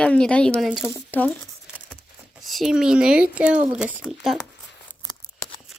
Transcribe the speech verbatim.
합니다. 이번엔 저부터 시민을 떼어보겠습니다.